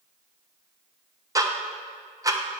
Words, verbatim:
(no speech)